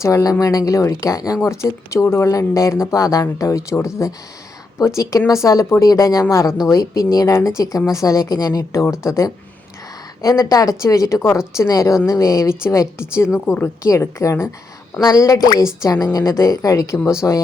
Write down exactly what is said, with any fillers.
പച്ചവെള്ളം വേണമെങ്കിൽ ഒഴിക്കാം. ഞാൻ കുറച്ച് ചൂടുവെള്ളം ഉണ്ടായിരുന്നപ്പോൾ അതാണ് കേട്ടോ ഒഴിച്ചു കൊടുത്തത്. അപ്പോൾ ചിക്കൻ മസാലപ്പൊടി ഇടാൻ ഞാൻ മറന്നുപോയി. പിന്നീടാണ് ചിക്കൻ മസാലയൊക്കെ ഞാൻ ഇട്ട് കൊടുത്തത്. എന്നിട്ട് അടച്ച് വെച്ചിട്ട് കുറച്ച് നേരം ഒന്ന് വേവിച്ച് വറ്റിച്ച് ഒന്ന് കുറുക്കി എടുക്കുകയാണ്. നല്ല ടേസ്റ്റാണ് ഇങ്ങനെ ഇത് കഴിക്കുമ്പോൾ. സോയ